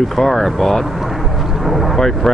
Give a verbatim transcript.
New car I bought. Quite proud.